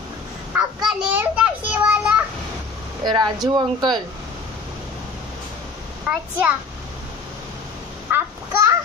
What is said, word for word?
आपका name taxi वाला? Raju uncle. अच्छा, आपका